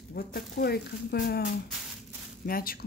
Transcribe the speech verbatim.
Вот такой как бы мячик.